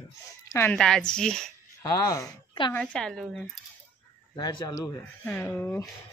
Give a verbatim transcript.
अंदाजी हाँ कहाँ चालू है? लाइट चालू है।